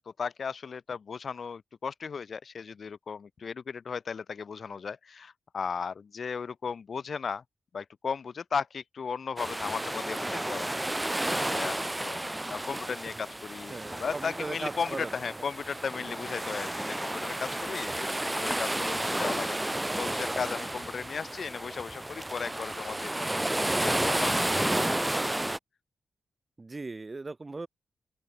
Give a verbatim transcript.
তো তাকে আসলে এটা বোঝানো একটু কষ্টই হয়ে যায়। সে যদি এরকম একটু এডুকেটেড হয় তাইলে তাকে বোঝানো যায়। আর যে ঐরকম বোঝে না বা একটু কম বোঝে তাকে একটু অন্যভাবে ধামাচাপা দিয়ে বুঝাতে হয়। যে আমি আ কম্পিউটার নিয়ে কাজ করি হ্যাঁ, বা তাকে কম্পিউটারে মেইনলি কাজ করেন। কম্পিউটারটা হ্যাঁ, কম্পিউটারটা মেইনলি বুঝাইতে হয় আরকি যে কম্পিউটারে কাজ করি। ওই কাজগুলো বুঝে দেওয়া লাগে। তো অফিসের কাজ আমি কম্পিউটারে নিয়ে আসছি, এনে বইসা, বইসা করি। পরে একবারে জমা দিয়ে দিই। জি, এরকমভাবে